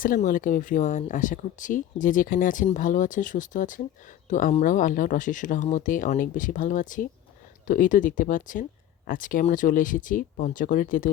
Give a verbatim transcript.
আসসালামু আলাইকুম এভরিওয়ান, আশা করছি যে যেখানে আছেন ভালো আছেন, সুস্থ আছেন। তো আমরাও আল্লাহর অশেষ রহমতে অনেক বেশি ভালো আছি। তো এই তো দেখতে পাচ্ছেন, আজকে আমরা চলে এসেছি পঞ্চগড়ের তেঁতুল